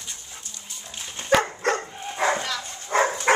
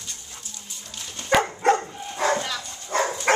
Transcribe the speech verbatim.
(no speech)